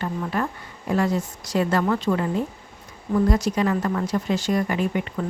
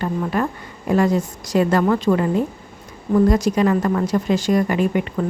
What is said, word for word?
అన్నమాట. ఎలా చేద్దామో చూడండి. ముందుగా చికెన్ అంతా మంచిగా ఫ్రెష్గా కడిగి పెట్టుకున్నాను.